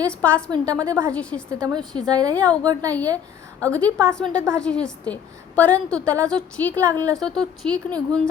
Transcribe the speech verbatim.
तेच पाच मिनटामध्ये भाजी शिजते, त्यामुळे शिजायलाही अवघड नाही आहे, अगदी पाच मिनटात भाजी शिजते. परंतु त्याला जो चीक लागलेला असतो तो चीक निघून